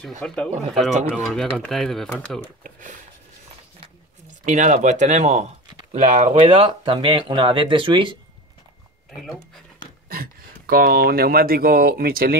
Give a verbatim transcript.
Si me falta uno. Me falta uno. Lo volví a contar y me falta uno. Y nada, pues tenemos la rueda, también una D T Swiss con neumático Michelin.